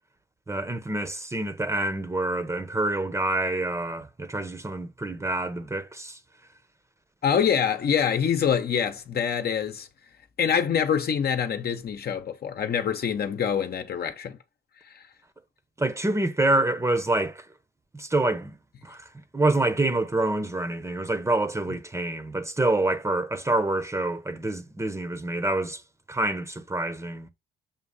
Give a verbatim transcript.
The infamous scene at the end where the Imperial guy uh, yeah, tries to do something pretty bad, the Bix. Oh yeah, yeah, he's like yes, that is. And I've never seen that on a Disney show before. I've never seen them go in that direction. Like to be fair, it was like still like it wasn't like Game of Thrones or anything. It was like relatively tame, but still like for a Star Wars show like this Disney was made, that was kind of surprising.